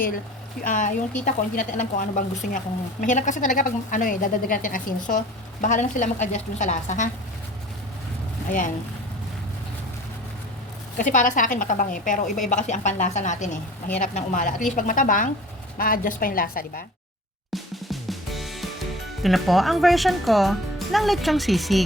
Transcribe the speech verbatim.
uh, yung tita ko, hindi natin alam kung ano bang gusto niya. Kung mahirap kasi talaga pag ano eh, dadadagan natin asin. So, bahala na sila mag-adjust dun sa lasa, ha? Ayan. Kasi para sa akin matabang eh, pero iba-iba kasi ang panlasa natin eh. Mahirap nang umala. At least pag matabang, ma-adjust pa yung lasa, di ba? Ito na po ang version ko ng lechong sisig.